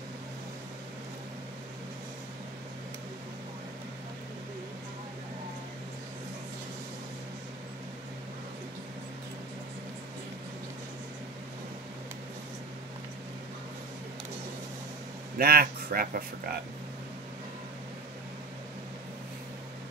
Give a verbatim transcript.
Nah, crap, I forgot.